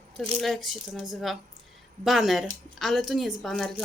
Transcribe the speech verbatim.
To w ogóle jak się to nazywa? Baner, ale to nie jest baner dla